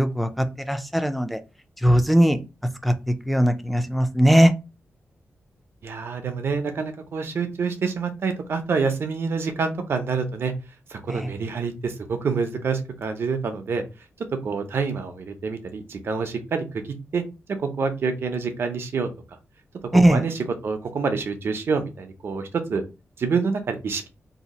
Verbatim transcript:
よくわかってらっしゃるので、上手に扱っていくような気がしますね。いやー、でもね、なかなかこう集中してしまったりとか、あとは休みの時間とかになるとね、そこのメええ。リハリってすごく難しく感じてたので、ちょっとこうタイマーを入れてみたり、時間をしっかり区切って、じゃあここは休憩の時間にしようとか、ちょっとええ。ここはね、仕事、ここまで集中しようみたいに、こう一つ自分の中で意識